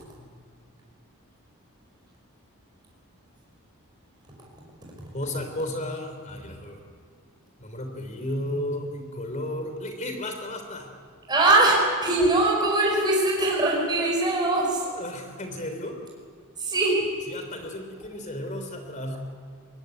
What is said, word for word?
Cosa, cosa. Ah, ya veo. Nombre, apellido y color. Liz, Liz, basta, basta. ¡Ah! Y no, ¿cómo le fuiste tan rápido? Hice dos. ¿En serio? Sí. Sí, hasta no sentí que mi cerebro se atrasó.